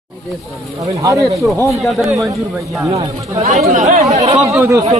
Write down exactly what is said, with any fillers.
अभी हर एक हर होम के अंदर मंजूर भैया सबको दोस्तों